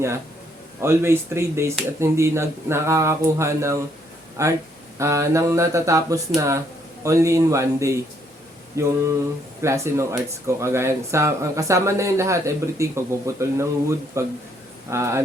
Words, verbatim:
niya always three days at hindi nag nakakakuha ng art uh, nang natatapos na only in one day yung klase ng arts ko. Kagaya sa kasama na yung lahat, everything, pagpuputol ng wood, pag uh,